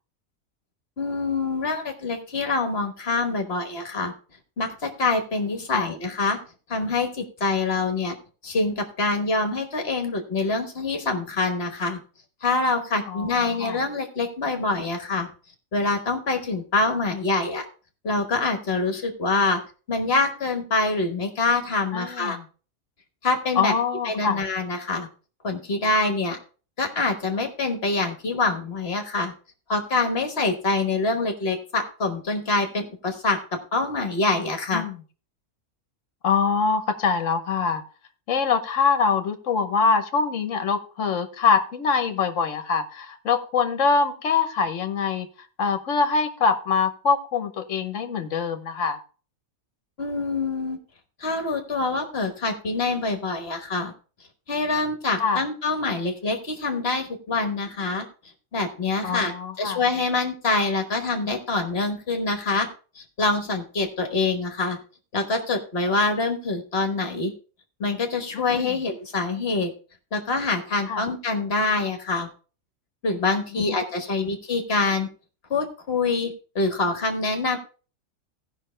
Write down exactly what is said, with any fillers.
อืมเรื่องเล็กๆที่เรามองข้ามบ่อยๆอะค่ะมักจะกลายเป็นนิสัยนะคะทำให้จิตใจเราเนี่ยชินกับการยอมให้ตัวเองหลุดในเรื่องที่สำคัญนะคะถ้าเราขาดอ๋อวินัยในเรื่องเล็กๆบ่อยๆอะค่ะเวลาต้องไปถึงเป้าหมายใหญ่อะเราก็อาจจะรู้สึกว่ามันยากเกินไปหรือไม่กล้าอทำอะค่ะาถ้าเป็นอ๋อแบบนี้ไปค่ะนานๆนะคะผลที่ได้เนี่ยก็อาจจะไม่เป็นไปอย่างที่หวังไว้อะค่ะ เพราะการไม่ใส่ใจในเรื่องเล็กๆสะสมจนกลายเป็นอุปสรรคกับเป้าหมายใหญ่อะค่ะ อืม อ๋อเข้าใจแล้วค่ะเอ๊ะแล้วถ้าเรารู้ตัวว่าช่วงนี้เนี่ยเราเผลอขาดวินัยบ่อยๆอะค่ะเราควรเริ่มแก้ไขยังไงเอ่อเพื่อให้กลับมาควบคุมตัวเองได้เหมือนเดิมน่ะค่ะอืมถ้ารู้ตัวว่าเผลอขัดวินัยบ่อยๆอะค่ะให้เริ่มจากค่ะตั้งเป้าหมายเล็กๆที่ทำได้ทุกวันนะคะแบบเนี้ยอ๋อค่ะจะค่ะช่วยให้มั่นใจแล้วก็ทำได้ต่อเนื่องขึ้นนะคะลองสังเกตตัวเองอะค่ะแล้วก็จดไว้ว่าเริ่มเผลอตอนไหนมันก็จะอืช่วยมให้เห็นสาเหตุแล้วก็หาทางป้องค่ะกันได้อะค่ะหรือบางทีอาจอืมจะใช้วิธีการพูดคุยหรือขอคำแนะนำ